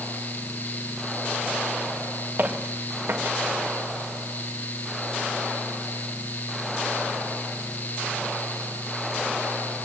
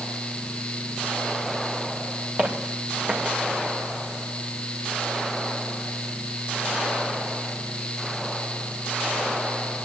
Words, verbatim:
(no speech)